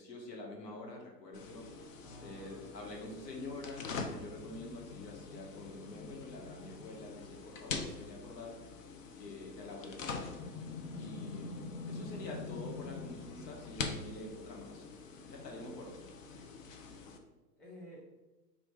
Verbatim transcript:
Sí o sí a la misma hora, recuerdo, eh, hablé con su señora, yo recomiendo, así yo hacía con mi abuela, a mi abuela, le dije, por favor, me quería acordar que a la abuela. Y eso sería todo por la consulta, si yo no otra más. Ya estaríamos por otro. Eh,